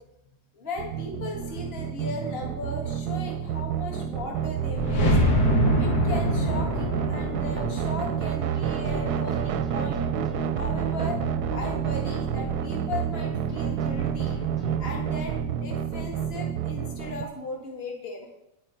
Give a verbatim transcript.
When people see the real numbers showing how much water they waste, it can shocking and that shock can be a turning point. However, I worry that people might feel guilty and then defensive instead of motivated.